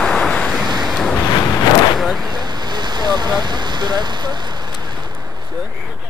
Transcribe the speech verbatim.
Обратно, убирай, все.